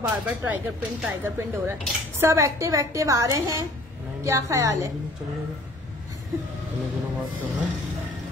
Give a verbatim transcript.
बार बार tiger print tiger print हो रहा है। सब एक्टिव एक्टिव आ रहे हैं, क्या ख्याल है?